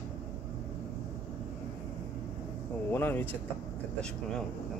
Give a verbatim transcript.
원하는 위치에 딱 됐다 싶으면